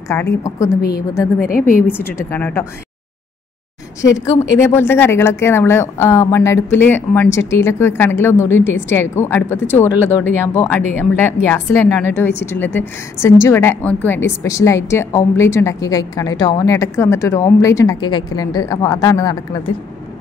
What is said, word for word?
തക്കാളിയും ഒക്കെ ഒന്ന് വേവുന്നത് വരെ വേവിച്ചിട്ടെടുക്കണം കേട്ടോ. ശരിക്കും ഇതേപോലത്തെ കറികളൊക്കെ നമ്മൾ മണ്ണടുപ്പിൽ മൺചട്ടിയിലൊക്കെ വെക്കുകയാണെങ്കിൽ ഒന്നുകൂടി ടേസ്റ്റി ആയിരിക്കും. അടുപ്പത്ത് ചോറുള്ളതുകൊണ്ട് ഞാൻ ഇപ്പോൾ അടി നമ്മുടെ ഗ്യാസിൽ തന്നെയാണ് കേട്ടോ വെച്ചിട്ടുള്ളത്. സഞ്ജു ഇവിടെ ഓനക്ക് വേണ്ടി സ്പെഷ്യലായിട്ട് ഓംപ്ലേറ്റ് ഉണ്ടാക്കി കഴിക്കുകയാണ് കേട്ടോ. ഓൻ ഇടയ്ക്ക് വന്നിട്ട് ഒരു ഓംപ്ലേറ്റ് ഉണ്ടാക്കി കഴിക്കലുണ്ട്. അപ്പോൾ അതാണ് നടക്കുന്നത്.